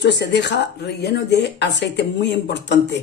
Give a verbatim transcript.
se deja relleno de aceite, muy importante.